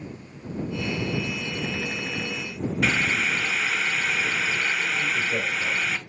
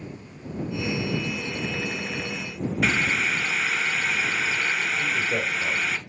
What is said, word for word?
Look at that.